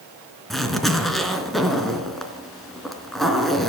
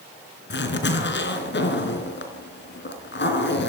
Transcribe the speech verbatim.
(no speech)